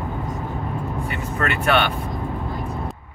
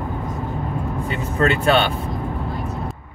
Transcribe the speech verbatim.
Seems pretty tough.